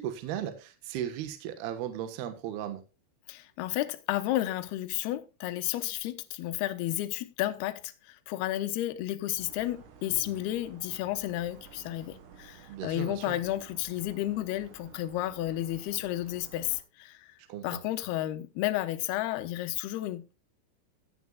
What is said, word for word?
Au final, ces risques avant de lancer un programme? Bah, en fait, avant une réintroduction, tu as les scientifiques qui vont faire des études d'impact pour analyser l'écosystème et simuler différents scénarios qui puissent arriver. Bien Euh, ils sûr, bien vont par sûr, exemple utiliser des modèles pour prévoir euh, les effets sur les autres espèces. je Par comprends. contre, euh, même avec ça, il reste toujours une